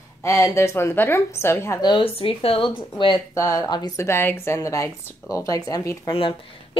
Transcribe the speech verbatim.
And there's one in the bedroom, so we have those refilled with uh, obviously bags, and the bags, old bags emptied from them.